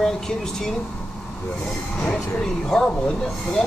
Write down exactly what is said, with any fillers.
The kid was teething. Yeah, that's pretty horrible, isn't it, for them?